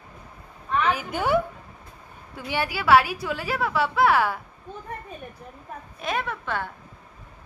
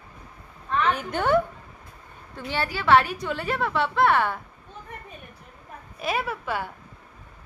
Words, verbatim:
রিদু তুমি আজকে বাড়ি চলে যাবা পাপা? কোথায় ফেলেছো? আমি পাচ্ছি। এ পাপা